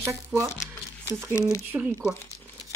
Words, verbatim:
chaque fois, ce serait une tuerie quoi.